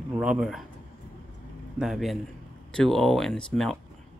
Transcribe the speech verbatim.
rubber that have been too old and it's melt